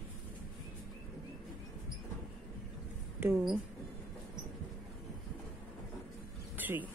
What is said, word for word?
two, three.